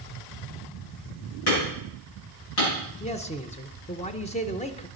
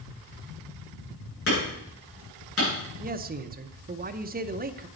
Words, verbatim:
Yes, he answered. But why do you say the lake?